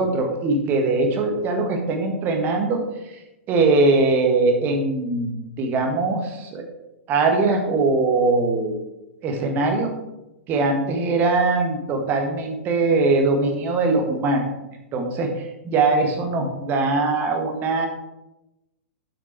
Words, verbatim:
otro, y que de hecho ya los que estén entrenando eh, en, digamos, áreas o escenarios que antes eran totalmente dominio de los humanos. Entonces, ya eso nos da una